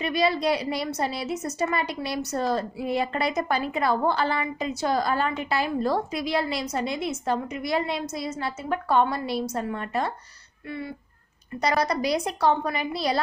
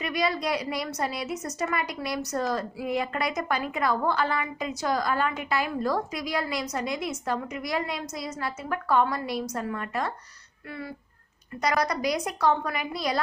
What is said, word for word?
Trivial names అనేది systematic names ఎక్కడైతే పనికిరావో అలాంటి అలాంటి టైంలో ట్రివియల్ నేమ్స్ అనేది ఇస్తాము. Trivial names is nothing but common names అనమాట. తర్వాత బేసిక్ కాంపోనెంట్ని ఎలా